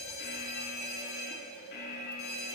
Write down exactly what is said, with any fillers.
(no speech)